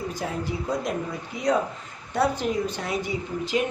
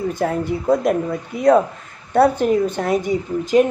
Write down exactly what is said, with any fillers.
गोसाई जी को दंडवत किया। तब श्री गोसाई जी पूछे,